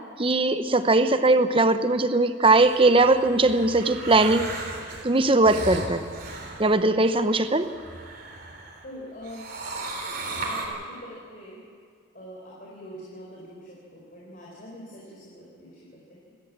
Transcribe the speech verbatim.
की सकाळी-सकाळी उठल्यावरती म्हणजे तुम्ही काय केल्यावर तुमच्या दिवसाची प्लॅनिंग तुम्ही सुरुवात करतात? याबद्दल काही सांगू शकाल? अ, आपण योजना बदलू शकतो. पण माझ्या दिवसाची सुरुवात मी अशी करते